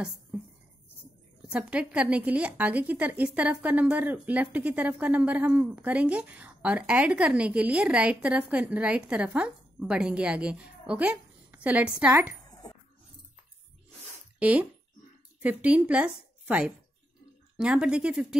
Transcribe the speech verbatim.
Subtract करने के लिए आगे की तरफ इस तरफ का नंबर लेफ्ट की तरफ का नंबर हम करेंगे और ऐड करने के लिए राइट तरफ का राइट तरफ हम बढ़ेंगे आगे। Okay, so let's start. A fifteen plus five, यहाँ पर देखिए फिफ्टीन